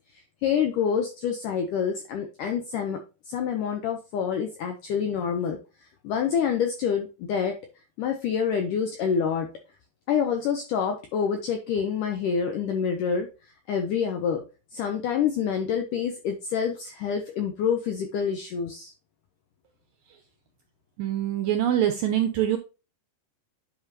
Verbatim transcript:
Hair goes through cycles, and, and some, some amount of fall is actually normal. Once I understood that, my fear reduced a lot. I also stopped overchecking my hair in the mirror every hour. Sometimes mental peace itself helps improve physical issues. Mm, you know, listening to you